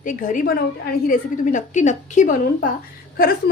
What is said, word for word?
ते घरी बनवते आणि ही रेसिपी तुम्ही नक्की नक्की बनवून पहा. खरंच